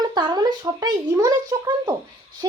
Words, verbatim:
তার মানে সবটাই ইমনের চক্রান্ত।